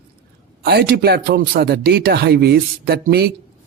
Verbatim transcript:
I O T platforms are the data highways that make